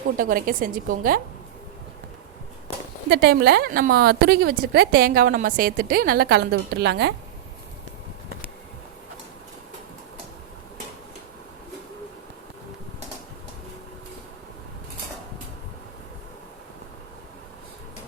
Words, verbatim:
கூட்ட குறைக்க செஞ்சுக்கோங்க. இந்த டைமில் நம்ம துருகி வச்சுருக்கிற தேங்காவை நம்ம சேர்த்துட்டு நல்லா கலந்து விட்டுடலாங்க.